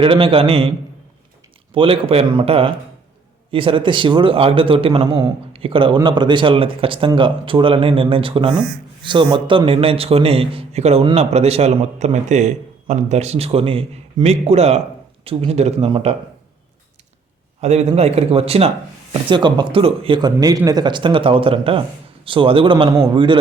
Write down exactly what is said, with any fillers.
వెళ్ళడమే కానీ పోలేకపోయారనమాట. ఈసారి అయితే శివుడు ఆజ్ఞతోటి మనము ఇక్కడ ఉన్న ప్రదేశాలను అయితే ఖచ్చితంగా చూడాలని నిర్ణయించుకున్నాను. సో మొత్తం నిర్ణయించుకొని ఇక్కడ ఉన్న ప్రదేశాలు మొత్తం అయితే మనం దర్శించుకొని మీకు కూడా చూపించడం జరుగుతుందన్నమాట. అదేవిధంగా ఇక్కడికి వచ్చిన ప్రతి ఒక్క భక్తుడు ఈ యొక్క నీటిని అయితే ఖచ్చితంగా తాగుతారంట. సో అది కూడా మనము వీడియోలో